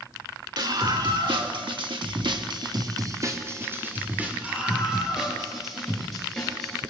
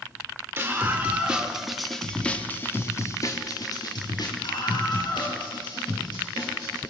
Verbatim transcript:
(no speech)